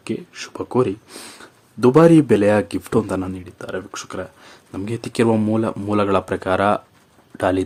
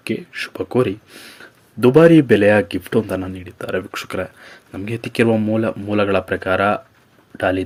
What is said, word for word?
ಗೆ ಶುಭ ಕೋರಿ ದುಬಾರಿ ಬೆಲೆಯ ಗಿಫ್ಟ್ ಒಂದನ್ನು ನೀಡಿದ್ದಾರೆ ವೀಕ್ಷಕರೇ. ನಮಗೆ ಸಿಕ್ಕಿರುವ ಮೂಲ ಮೂಲಗಳ ಪ್ರಕಾರ ಡಾಲಿ